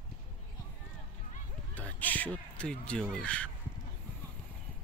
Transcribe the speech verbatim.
Да что ты делаешь?